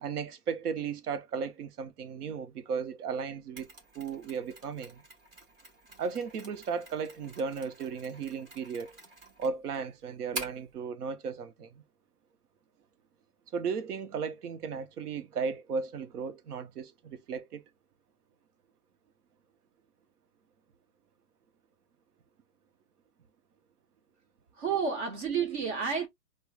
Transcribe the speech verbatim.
unexpectedly start collecting something new because it aligns with who we are becoming. I've seen people start collecting journals during a healing period or plants when they are learning to nurture something. So, do you think collecting can actually guide personal growth, not just reflect it? Oh, absolutely. I